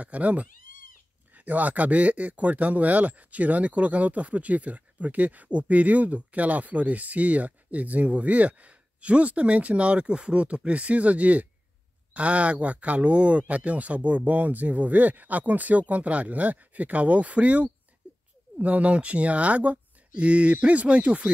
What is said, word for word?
caramba, eu acabei cortando ela, tirando e colocando outra frutífera, porque o período que ela florescia e desenvolvia, justamente na hora que o fruto precisa de água, calor, para ter um sabor bom, desenvolver, aconteceu o contrário, né? Ficava o frio, não, não tinha água, e principalmente o frio.